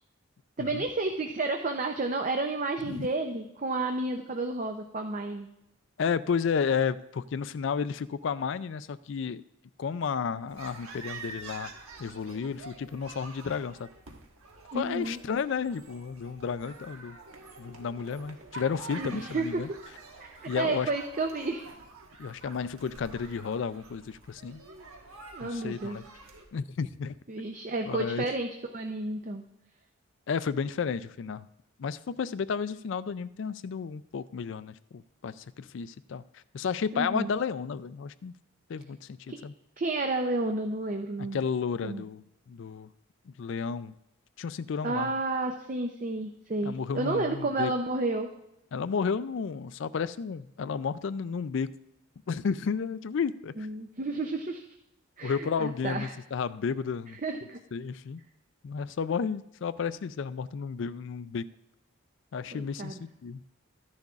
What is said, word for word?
Também nem sei se era fanart ou não. Era uma imagem dele com a menina do cabelo rosa, com a Mine. É, pois é, é, porque no final ele ficou com a Mine, né? Só que como a, a arma imperial dele lá evoluiu, ele ficou tipo numa forma de dragão, sabe? Uhum. É estranho, né? Tipo, um dragão e tal, do, do, da mulher, mas tiveram um filho também, se não me engano. E é, foi acho, isso que eu vi. Eu acho que a Mine ficou de cadeira de roda, alguma coisa do tipo assim. Não oh, sei, não lembro. Vixe, é, ficou mas... diferente do anime, então. É, foi bem diferente o final. Mas se for perceber, talvez o final do anime tenha sido um pouco melhor, né? Tipo, parte de sacrifício e tal. Eu só achei pai a morte da Leona, velho. Eu acho que não teve muito sentido, sabe? Quem era a Leona? Eu não lembro. Não. Aquela loura do, do, do leão. Tinha um cinturão ah, lá. Ah, sim, sim, sim. Eu não num, lembro como beco. Ela morreu. Ela morreu num... Só aparece um... Ela morta num beco. Tipo isso. Morreu por alguém, tá. Não sei se estava bêbada, não sei, enfim. Mas só morre, só aparece isso, ela morta num beco. Num beco. Achei meio sem sentido.